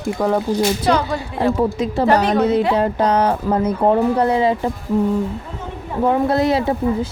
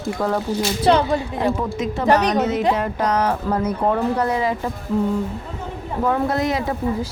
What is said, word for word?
ত্রিপলা পুজো হচ্ছে। আর প্রত্যেকটা বাঙালির এটা একটা মানে গরমকালের একটা গরমকালেই একটা পুজো